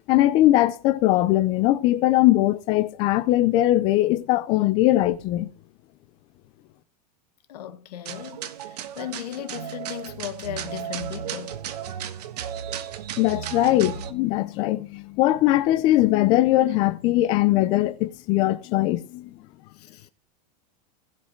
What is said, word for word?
And I think that's the problem, you know. People on both sides act like their way is the only right way. Okay. When really different things work at different people. That's right. That's right. What matters is whether you're happy and whether it's your choice.